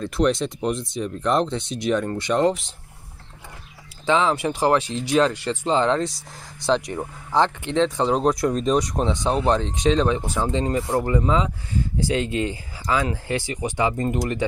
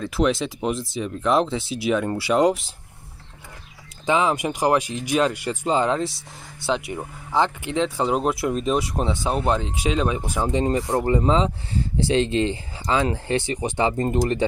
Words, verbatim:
თუ ესეთი პოზიციები გაქვთ, ეს ი ჯი არი მუშაობს და ამ შემთხვევაში ი ჯი არის შეცვლა არ არის საჭირო. აქ კიდევ ერთხელ როგორც ჩვენ ვიდეოში ხონდა საუბარი, შეიძლება იყოს რამდენიმე პრობლემა, ესე იგი, ან ეს იყოს დაბინდული და